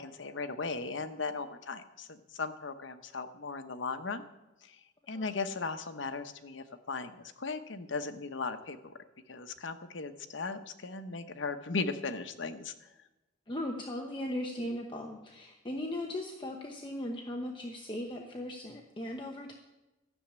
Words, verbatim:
can say right away and then over time, since some programs help more in the long run. And I guess it also matters to me if applying is quick and doesn't need a lot of paperwork because complicated steps can make it hard for me to finish things. Oh, totally understandable. And you know, just focusing on how much you save at first and, and over time